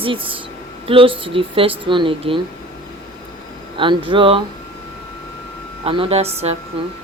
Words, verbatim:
it close to the first one again and draw another circle.